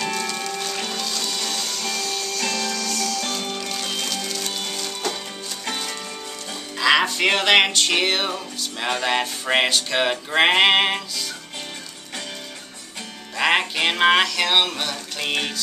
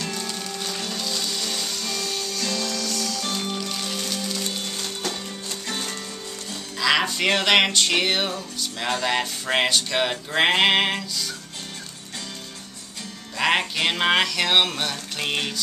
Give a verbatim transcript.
I feel them chills, smell that fresh cut grass. Back in my helmet, cleats